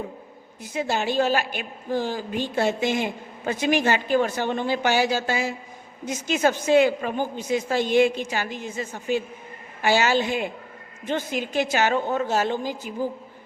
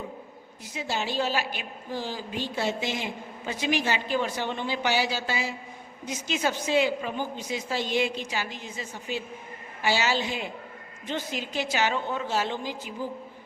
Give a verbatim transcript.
जिसे दाढ़ी वाला ऐप भी कहते हैं, पश्चिमी घाट के वर्षावनों में पाया जाता है, जिसकी सबसे प्रमुख विशेषता ये है कि चांदी जैसे सफ़ेद अयाल है जो सिर के चारों ओर गालों में चिबुक